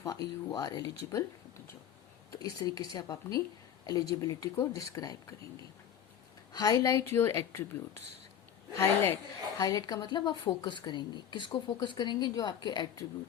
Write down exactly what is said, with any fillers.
You are eligible for the job. तो इस तरीके से आप अपनी एलिजिबिलिटी को डिस्क्राइब करेंगे। Highlight your attributes. Highlight highlight का मतलब आप फोकस करेंगे, किसको फोकस करेंगे, जो आपके एट्रीब्यूट